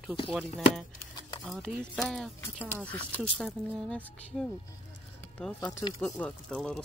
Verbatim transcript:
two forty-nine. Oh, these bath jars is two seventy-nine. That's cute. Those are two. Look, look, the little